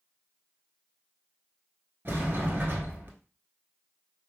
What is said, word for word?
(no speech)